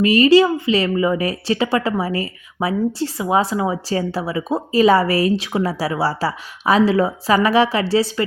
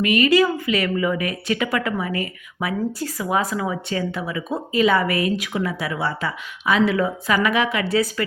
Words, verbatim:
medium ఫ్లేమ్లోనే చిటపటమని మంచి సువాసన వచ్చేంత వరకు ఇలా వేయించుకున్న తర్వాత అందులో సన్నగా కట్ చేసి